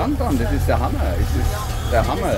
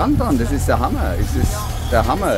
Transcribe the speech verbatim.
Anton, das ist der Hammer. Es ist der Hammer.